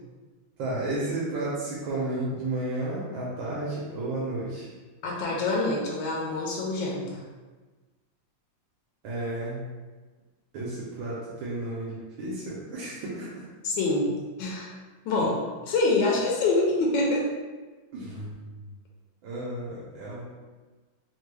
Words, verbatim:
Tá, esse prato se come de manhã, à tarde ou à noite? À tarde ou à noite, ou é almoço ou janta. É, esse prato tem nome difícil? Sim. Bom, sim, acho que sim. Ah, é